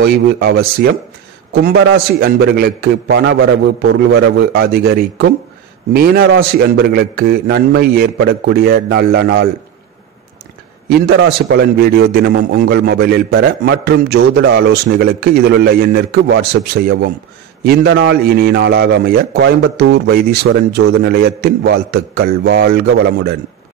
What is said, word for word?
ஓய்வு அவசியம். கும்பராசி அன்பர்களுக்கு பணவரவு பொருள்வரவு அதிகரிக்கும். மீனராசி அன்பர்களுக்கு நன்மை ஏற்படக்கூடிய நல்ல நாள். இந்த ராசி பலன் வீடியோ தினமும் உங்கள் மொபைலில் பெற மற்றும் ஜோதிட ஆலோசனைகளுக்கு இதிலுள்ள எண்ணிற்கு வாட்ஸ்அப் செய்யவும். இந்த நாள் இனி நாளாக அமைய கோயம்புத்தூர் வைத்தீஸ்வரன் ஜோதிட நிலையத்தின் வாழ்த்துக்கள். வாழ்க வளமுடன்.